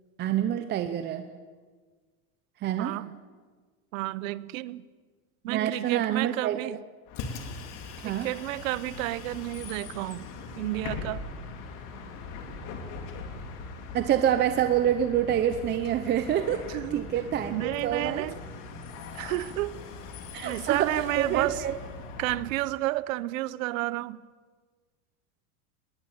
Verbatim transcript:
Animal tiger है है ना? हाँ हाँ, लेकिन मैं नेशनल क्रिकेट में एनिमल कभी टाइगर। हाँ। क्रिकेट में कभी टाइगर नहीं देखा हूँ इंडिया का। अच्छा, तो आप ऐसा बोल रहे हो कि ब्लू टाइगर्स नहीं है फिर? ठीक है, थैंक यू नहीं सो नहीं नहीं, मच। ऐसा नहीं, मैं तो मैं बस फिर कंफ्यूज कंफ्यूज करा रहा हूँ।